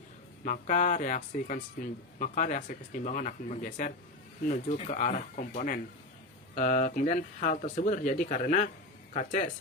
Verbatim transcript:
maka reaksi maka reaksi keseimbangan akan bergeser menuju ke arah komponen. E, kemudian hal tersebut terjadi karena K C